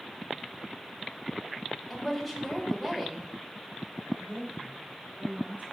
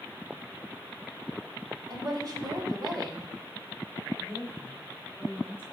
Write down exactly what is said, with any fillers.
And what did you wear at the wedding?